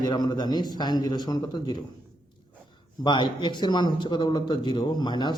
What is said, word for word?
zero আমরা জানি sine zero সমান কত জিরো বাই এক্স এর মান হচ্ছে কত বলতো জিরো মাইনাস